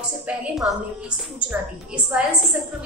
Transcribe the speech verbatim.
से पहले मामले की सूचना दी। इस वायरल से संक्रमित